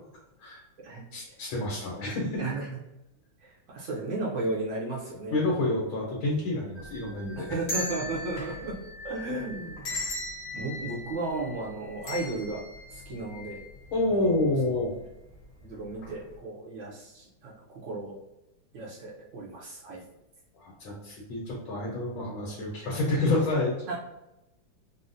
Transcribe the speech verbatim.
し、してましたね。楽。あ、それ目の保養になりますよね。目の保養とあと元気になります、いろんな意味で。僕はもうあのアイドルが好きなので、おお。アイドルを見てこう癒し、なんか心を癒しております。はい。じゃあ次ちょっとアイドルの話を聞かせてください。